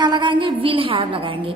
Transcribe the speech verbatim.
लगाएंगे, will have लगाएंगे।